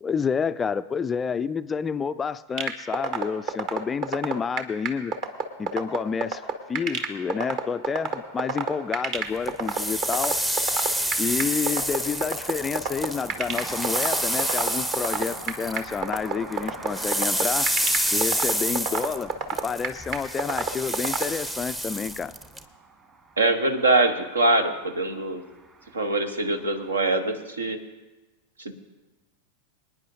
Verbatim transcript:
Pois é, cara, pois é, aí me desanimou bastante, sabe? Eu, assim, eu tô bem desanimado ainda em ter um comércio físico, né? Tô até mais empolgado agora com o digital e devido à diferença aí na, da nossa moeda, né? Tem alguns projetos internacionais aí que a gente consegue entrar e receber em dólar, que parece ser uma alternativa bem interessante também, cara. É verdade, claro, podendo se favorecer de outras moedas, te, te